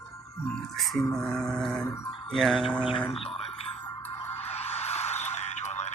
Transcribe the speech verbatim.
Maksimal. Yan.